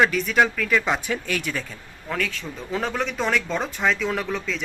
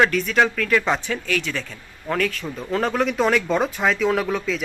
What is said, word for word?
Digital প্রিন্টের পাচ্ছেন। এই যে দেখেন অনেক সুন্দর, ওনাগুলো কিন্তু অনেক বড়, ছয়াতি ওনাগুলো পেয়ে